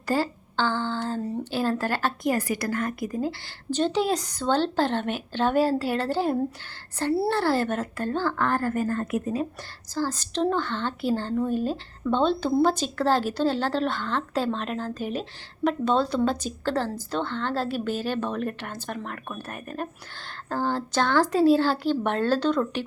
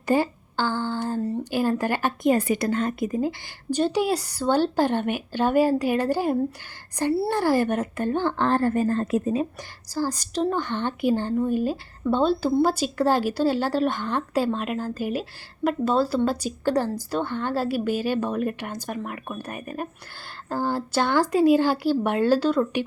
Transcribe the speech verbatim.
ಮತ್ತು ಏನಂತಾರೆ ಅಕ್ಕಿ ಹಸಿಟ್ಟನ್ನು ಹಾಕಿದ್ದೀನಿ. ಜೊತೆಗೆ ಸ್ವಲ್ಪ ರವೆ ರವೆ ಅಂತ ಹೇಳಿದ್ರೆ ಸಣ್ಣ ರವೆ ಬರುತ್ತಲ್ವ, ಆ ರವೆನ ಹಾಕಿದ್ದೀನಿ. ಸೊ ಅಷ್ಟನ್ನು ಹಾಕಿ ನಾನು ಇಲ್ಲಿ ಬೌಲ್ ತುಂಬ ಚಿಕ್ಕದಾಗಿತ್ತು, ಎಲ್ಲದರಲ್ಲೂ ಹಾಕ್ತೆ ಮಾಡೋಣ ಅಂಥೇಳಿ, ಬಟ್ ಬೌಲ್ ತುಂಬ ಚಿಕ್ಕದು ಅನಿಸ್ತು, ಹಾಗಾಗಿ ಬೇರೆ ಬೌಲ್ಗೆ ಟ್ರಾನ್ಸ್ಫರ್ ಮಾಡ್ಕೊಳ್ತಾ ಇದ್ದೇನೆ. ಜಾಸ್ತಿ ನೀರು ಹಾಕಿ ಬಳ್ದು ರೊಟ್ಟಿ